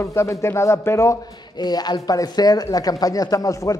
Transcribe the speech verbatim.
absolutamente nada, pero eh, al parecer la campaña está más fuerte.